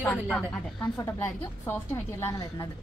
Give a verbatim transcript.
അതെ കംഫർട്ടബിൾ ആയിരിക്കും. Soft material ആണ് വരുന്നത്.